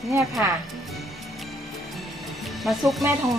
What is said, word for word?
เนี่ยค่ะมาซุกแม่ทอง